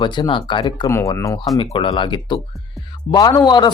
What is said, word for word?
ಭಜನಾ ಕಾರ್ಯಕ್ರಮವನ್ನು ಹಮ್ಮಿಕೊಳ್ಳಲಾಗಿತ್ತು. ಭಾನುವಾರ